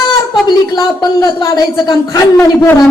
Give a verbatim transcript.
पब्लिकला पंगत वाढायचं काम खानमानी पोरांना